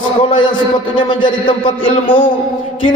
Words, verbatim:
sekolah yang sepatutnya menjadi tempat ilmu